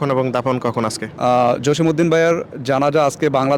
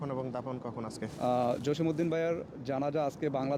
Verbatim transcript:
এবং দাফন কখন আজকে? জসিমউদ্দিন ভাইয়ের জানাজা আজকে বাংলা